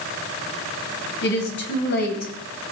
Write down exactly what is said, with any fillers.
It is too late.